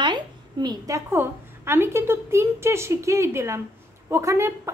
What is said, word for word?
I me. দেখো আমি কিন্তু তিনটে শিখিয়েই দিলাম, ওখানে